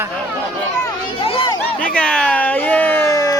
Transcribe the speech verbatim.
Tika, yeay.